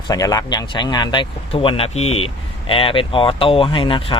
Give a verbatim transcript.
สัญลักษณ์ยังใช้งานได้ครบถ้วนนะพี่แอร์เป็นออโต้ให้นะครับ